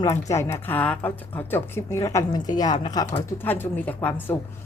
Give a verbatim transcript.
กำลังใจนะคะก็ขอจบคลิปนี้แล้วกันมันจะยาวนะคะขอให้ทุกท่านจงมีแต่ความสุข